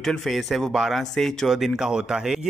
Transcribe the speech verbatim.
Face है वो बारह से चौदह दिन का होता है। ये